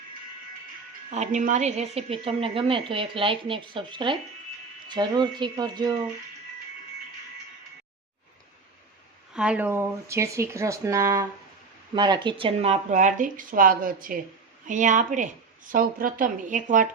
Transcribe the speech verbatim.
આજની મારી રેસીપી તમને ગમે તો એક લાઈક ને એક સબસ્ક્રાઈબ જરૂરથી કરજો। હાલો, જય શ્રી કૃષ્ણ। મારા કિચનમાં આપણું હાર્દિક સ્વાગત છે। અહીંયા આપણે સૌ પ્રથમ એક વાટકો